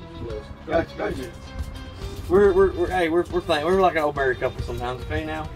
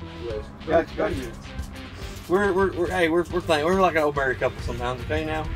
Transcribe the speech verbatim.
Gotcha, gotcha. We're we're we're hey we're we're thinking, we're like an old married couple sometimes. Okay now.